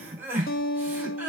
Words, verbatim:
(no speech)